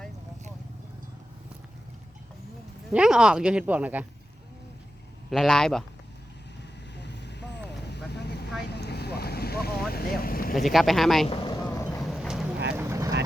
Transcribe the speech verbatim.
ยังออกอยู่เห็ดปวกนะกะละลายบ่กระทั่งเห็ดไทยทั้งเห็ดปวกก็อ่อนแล้วเราจะกลับไปหาไหม